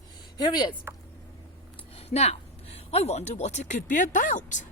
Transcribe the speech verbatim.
Here he is. Now, I wonder what it could be about.